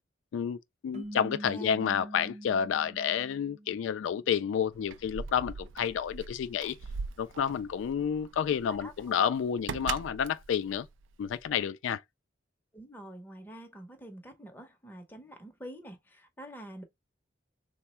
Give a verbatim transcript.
Ừm, ừm, trong cái thời gian mà khoảng chờ đợi để, kiểu như là, đủ tiền mua, nhiều khi lúc đó mình cũng thay đổi được cái suy nghĩ, lúc đó mình cũng có khi là mình cũng đỡ mua những cái món mà nó đắt tiền nữa, mình thấy cái này được nha. Đúng rồi, ngoài ra còn có thêm cách nữa là tránh lãng phí nè, đó là